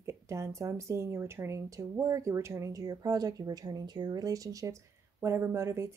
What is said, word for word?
get done. So I'm seeing you're returning to work, you're returning to your project, you're returning to your relationships, whatever motivates